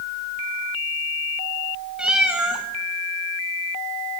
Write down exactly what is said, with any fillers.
(no speech)